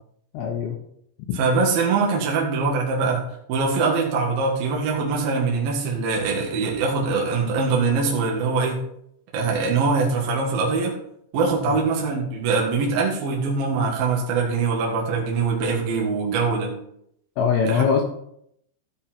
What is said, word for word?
ايوه. فبس المهم كان شغال بالوضع ده بقى، ولو في قضيه تعويضات يروح ياخد مثلا من الناس اللي ياخد امضى من الناس، واللي هو ايه، ان هو هيترفع لهم في القضيه، وياخد تعويض مثلا ب مئة ألف، ويديهم هم خمس تلاف جنيه ولا أربعة آلاف جنيه، والباقي في جيبه والجو ده. اه يعني لحد هو